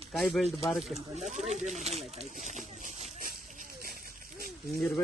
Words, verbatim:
ಕಾಯಿ ಬೆಳ್ದು ಬಾರಕ್ಕೆ